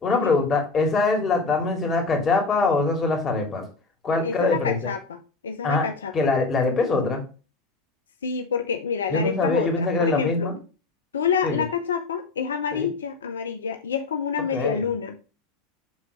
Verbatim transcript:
Una pregunta, ¿esa es la tan mencionada cachapa o esas son las arepas? ¿Cuál, Esa cuál es es la la diferencia? cachapa, esa es la Ah, que cachapa. la, la arepa es otra. Sí, porque mira, Yo la no arepa es sabía, yo pensaba otra. que era Por la ejemplo, misma. tú la, la Sí, cachapa es sí, amarilla, amarilla y es como una ok. media luna.